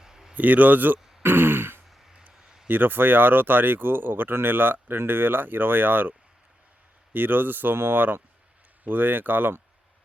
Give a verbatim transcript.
ఈరోజు ఇరవై ఆరో తారీఖు ఒకటో నెల రెండు వేల ఇరవై ఆరు ఈరోజు సోమవారం ఉదయకాలం